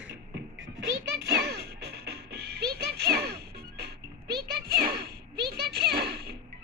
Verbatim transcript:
Pikachu! Pikachu! Pikachu! Pikachu!